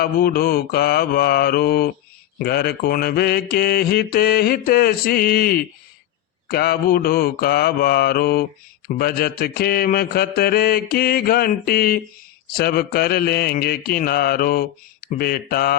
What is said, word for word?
बूढ़ो का बारो। घर कुणबे के हिते हितेशी का बूढ़ो का बारो। बजत खेम खतरे की घंटी सब कर लेंगे किनारो। बेटा